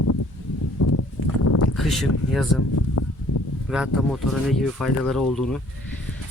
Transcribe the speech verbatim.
kışın, yazın ve hatta motora ne gibi faydaları olduğunu